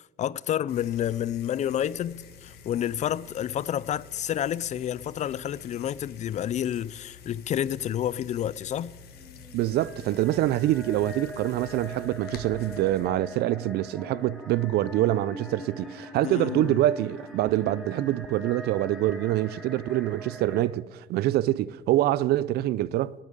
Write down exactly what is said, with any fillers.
اكتر من من مان يونايتد. وان الفرق الفتره بتاعت السير اليكس هي الفتره اللي خلت اليونايتد يبقى ليه ال- الكريدت اللي هو فيه دلوقتي، صح؟ بالظبط. فانت مثلا هتيجي تيجي- لو هتيجي تقارنها مثلا حقبه مانشستر يونايتد مع سير اليكس بلس بحقبه بيب جوارديولا مع مانشستر سيتي، هل تقدر تقول دلوقتي بعد بعد حقبه جوارديولا دلوقتي او بعد جوارديولا ما يمشي، تقدر تقول ان مانشستر يونايتد مانشستر سيتي هو اعظم نادي في تاريخ انجلترا؟